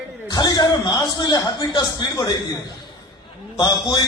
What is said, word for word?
खाली कारण नाच में हार्टबीट स्पीड बढ़ेगी।